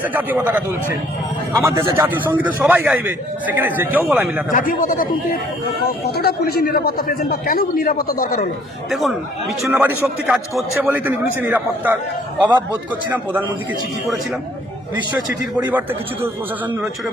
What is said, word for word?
জাতীয় পতাকা তুলছে, আমার দেশে জাতীয় সঙ্গীত সবাই গাইবে, সেখানে যে কেউ গলা মিলাতে। জাতীয় পতাকা তুলতে কতটা পুলিশের নিরাপত্তা পেয়েছেন বা কেন নিরাপত্তা দরকার হলো? দেখুন, বিচ্ছিন্নবাদী শক্তি কাজ করছে বলেই তো পুলিশের নিরাপত্তার অভাব বোধ করছিলাম। প্রধানমন্ত্রীকে চিঠি করেছিলাম, নিশ্চয়ই চিঠির পরিবর্তে কিছু তো প্রশাসন নড়েচড়ে